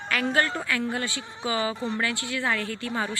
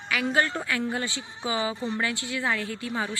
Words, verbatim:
angle to angle अशी कोंबड्यांची जी जाळी आहे ती मारू